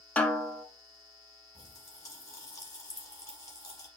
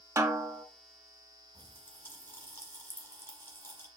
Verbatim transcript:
(no speech)